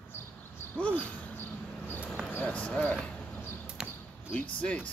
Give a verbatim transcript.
Whew. Yes, sir. Week six.